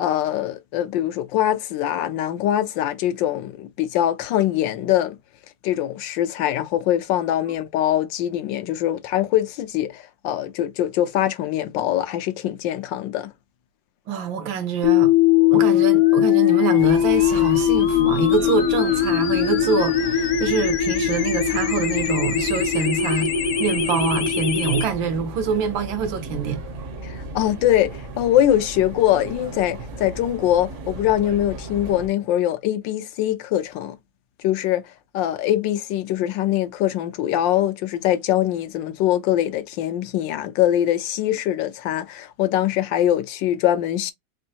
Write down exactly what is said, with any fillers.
呃呃，比如说瓜子啊、南瓜子啊这种比较抗炎的这种食材，然后会放到面包机里面，就是它会自己呃就就就发成面包了，还是挺健康的。哇，我感觉，我感觉，我感觉你们两个在一起好幸福啊！一个做正餐，然后一个做就是平时的那个餐后的那种休闲餐，面包啊、甜点。我感觉如果会做面包，应该会做甜点。哦，对，呃，我有学过，因为在在中国，我不知道你有没有听过，那会儿有 A B C 课程，就是呃 A B C，就是它那个课程主要就是在教你怎么做各类的甜品呀、各类的西式的餐。我当时还有去专门学。